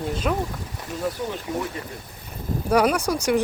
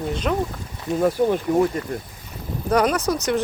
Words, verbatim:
Сніжок. Ну на сонечку ось теперь. Да, на сонці вже